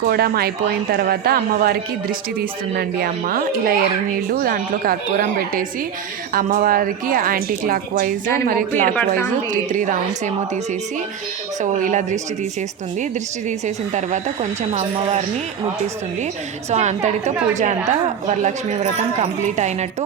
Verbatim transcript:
కోవడం అయిపోయిన తర్వాత అమ్మవారికి దృష్టి తీస్తుందండి అమ్మ. ఇలా ఎర్ర నీళ్ళు దాంట్లో కర్పూరం పెట్టేసి అమ్మవారికి యాంటీ క్లాక్ వైజ్ మరియు clock wise three three rounds ఏమో తీసేసి సో ఇలా దృష్టి తీసేస్తుంది. దృష్టి తీసేసిన తర్వాత కొంచెం అమ్మవారిని ముట్టిస్తుంది. సో అంతటితో పూజ అంతా వరలక్ష్మి వ్రతం కంప్లీట్ అయినట్టు.